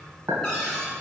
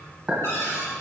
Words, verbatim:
(no speech)